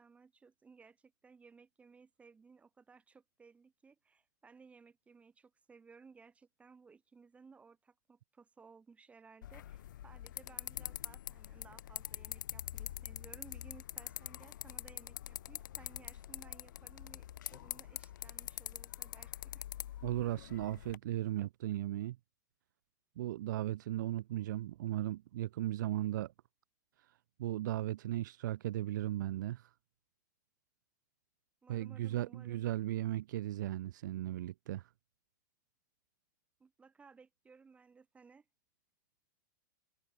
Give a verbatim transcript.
parmağını açıyorsun. Gerçekten yemek yemeyi sevdiğin o kadar çok belli ki. Ben de yemek yemeyi çok seviyorum. Gerçekten bu ikimizin de ortak noktası olmuş herhalde. Sadece ben biraz daha senden daha fazla yemek yapmayı seviyorum. Bir gün istersen gel, sana da yemek yapayım. Sen yersin, ben yaparım ve sorunla eşitlenmiş oluruz, ne dersin? Olur, aslında afiyetle yerim yaptığın yemeği. Bu davetini de unutmayacağım. Umarım yakın bir zamanda bu davetine iştirak edebilirim ben de. Ve Umarım arada güzel umarım. güzel bir yemek yeriz yani seninle birlikte. Mutlaka bekliyorum ben de seni.